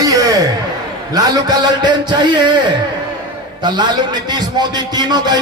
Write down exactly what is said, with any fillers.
लालू का ललटेन चाहिए तो लालू, नीतीश, मोदी तीनों का